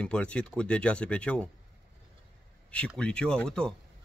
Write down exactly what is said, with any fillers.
Împărțit cu D G A S P C-ul și cu liceu auto?